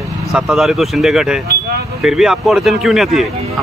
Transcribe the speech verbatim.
सत्ताधारी तो शिंदे गठ है, फिर भी आपको अड़चन क्यों नहीं आती है?